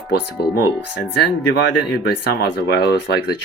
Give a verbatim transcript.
possible moves, and then dividing it by some other values like the